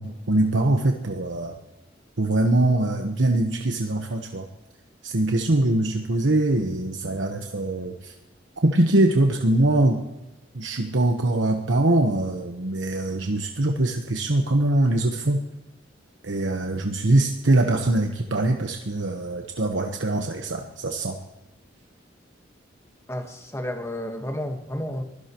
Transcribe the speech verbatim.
pour les parents, en fait, pour, euh, pour vraiment euh, bien éduquer ses enfants, tu vois. C'est une question que je me suis posée et ça a l'air d'être euh, compliqué, tu vois, parce que moi, je suis pas encore euh, parent, euh, mais euh, je me suis toujours posé cette question, comment les autres font? Et euh, je me suis dit, c'était la personne avec qui parler parce que euh, tu dois avoir l'expérience avec ça, ça se sent. Ah, ça a l'air euh, vraiment, vraiment, hein.